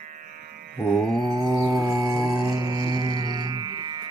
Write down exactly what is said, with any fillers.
ஓம்